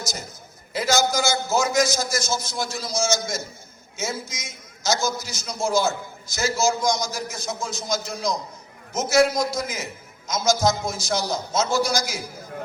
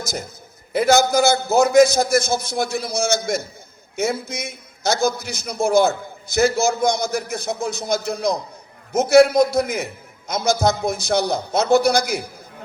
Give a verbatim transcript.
এটা আপনারা গর্বের সাথে সবসময়ের জন্য মনে রাখবেন। এমপি একত্রিশ নম্বর ওয়ার্ড, সেই গর্ব আমাদেরকে সকল সময়ের জন্য বুকের মধ্যে নিয়ে আমরা থাকবো ইনশাআল্লাহ। পারবো তো নাকি?